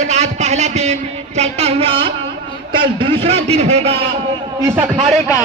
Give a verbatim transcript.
आज पहला दिन चलता हुआ कल दूसरा दिन होगा इस अखाड़े का।